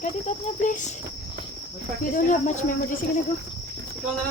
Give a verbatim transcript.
Cut it off niya, please. You don't have much memory. Sige na, go.